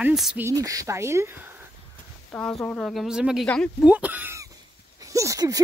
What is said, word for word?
ganz wenig steil. Da, so, da sind wir gegangen. Ich gebe